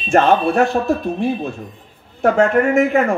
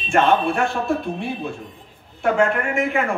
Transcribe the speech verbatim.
যা বোঝার সব তো তুমিই বোঝো, তা ব্যাটারি নেই কেন?